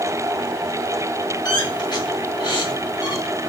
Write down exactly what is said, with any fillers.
(no speech)